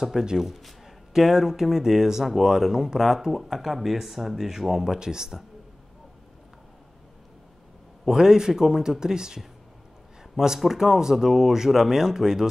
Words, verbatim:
pediu: quero que me des agora num prato a cabeça de João Batista. O rei ficou muito triste, mas por causa do juramento e do